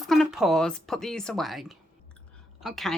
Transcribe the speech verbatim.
I'm going to pause, put these away. Okay,